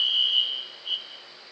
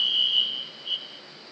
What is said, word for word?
(no speech)